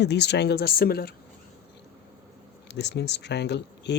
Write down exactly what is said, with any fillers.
These triangles are similar. This means triangle A